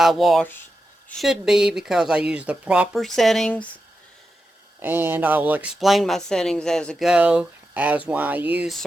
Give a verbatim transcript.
eye wash should be, because I use the proper settings, and I will explain my settings as I go, as when I use